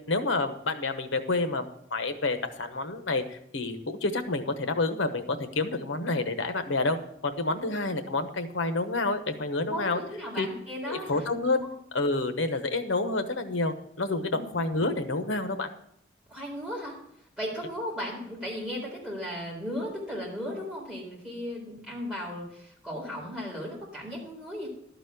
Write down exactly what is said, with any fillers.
nếu mà bạn bè mình về quê mà hỏi về đặc sản món này thì cũng chưa chắc mình có thể đáp ứng và mình có thể kiếm được cái món này để đãi bạn bè đâu. Còn cái món thứ hai là cái món canh khoai nấu ngao ấy, canh khoai ngứa nấu ngao ấy, Ồ, thế hả thì bạn? Nghe thì nó phổ thông hơn, ừ, nên là dễ nấu hơn rất là nhiều. Nó dùng cái đọt khoai ngứa để nấu ngao đó bạn. khoai ngứa hả? Vậy có ngứa hông bạn? Tại vì nghe tới cái từ là ngứa, tính từ là ngứa, đúng hông? Thì khi ăn vào cổ họng hay là lưỡi nó có cảm giác ngứa ngứa gì?